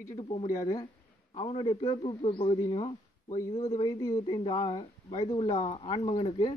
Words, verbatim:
விட்டுட்டு போக முடியாது. அவனுடைய பிறப்பு பகுதியிலும் ஒரு இருபது வயது இருபத்தைந்து வயது உள்ள ஆண்மகனுக்கு